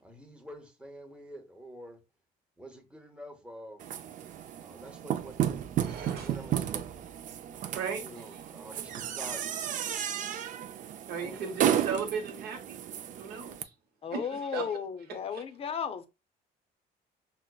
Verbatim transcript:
uh, he's worth staying with, or was it good enough? Uh, uh, that's what what right. You know, uh, or you can do celibate and happy. Who knows? Oh, there we go.